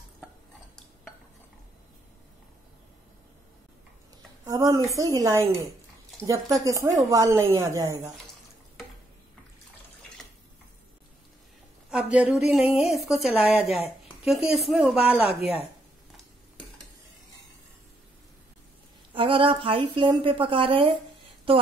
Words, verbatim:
अब हम इसे हिलाएंगे जब तक इसमें उबाल नहीं आ जाएगा। अब जरूरी नहीं है इसको चलाया जाए क्योंकि इसमें उबाल आ गया है। अगर आप हाई फ्लेम पे पका रहे हैं